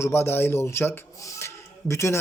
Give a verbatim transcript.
gruba dahil olacak. Bütün